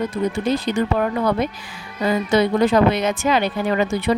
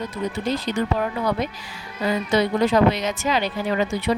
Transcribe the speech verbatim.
তুলে তুলেই সিঁদুর পরানো হবে। তো এগুলো সব হয়ে গেছে আর এখানে ওরা দুজন